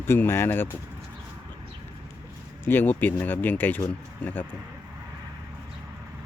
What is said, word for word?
พึ่งม้านะครับผมเลี้ยงวัวปิ่นนะครับเลี้ยงไก่ชนนะครับผม